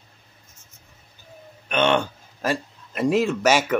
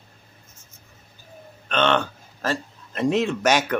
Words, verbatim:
Uh, I, I need a backup